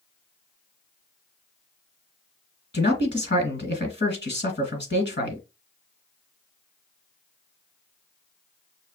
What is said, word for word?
Do not be disheartened if at first you suffer from stage fright.